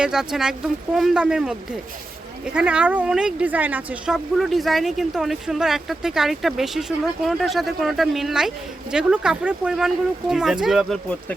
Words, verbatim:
পেয়ে যাচ্ছেন একদম কম দামের মধ্যে। এখানে আরও অনেক ডিজাইন আছে, সবগুলো ডিজাইনই কিন্তু অনেক সুন্দর, একটার থেকে আরেকটা বেশি সুন্দর, কোনোটার সাথে কোনোটা মিল নাই। যেগুলো কাপড়ের পরিমাণগুলো কম আছে